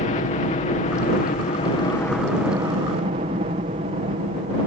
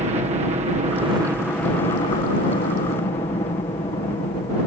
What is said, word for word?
(no speech)